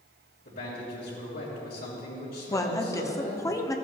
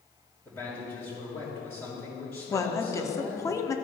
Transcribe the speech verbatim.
Well, a disappointment